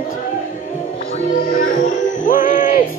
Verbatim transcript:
What?